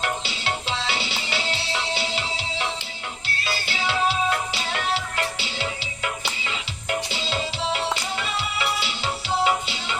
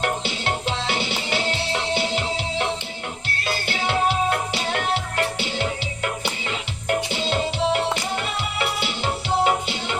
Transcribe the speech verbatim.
(no speech)